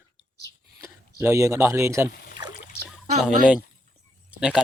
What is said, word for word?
rồi giờ có đo lên sân đo lên đây cả